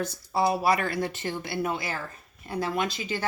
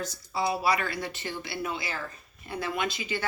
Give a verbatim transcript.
there's all water in the tube and no air. And then once you do